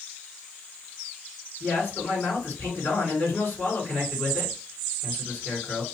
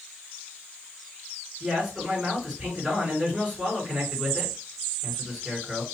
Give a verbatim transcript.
Yes, but my mouth is painted on, and there's no swallow connected with it, answered the Scarecrow.